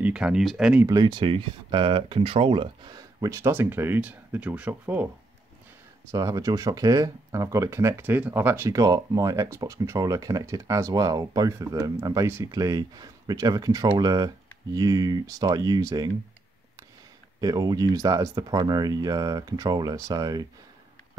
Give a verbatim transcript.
you can use any Bluetooth uh, controller, which does include the DualShock four. So I have a DualShock here and I've got it connected. I've actually got my Xbox controller connected as well, both of them, and basically whichever controller you start using, it will use that as the primary uh, controller. So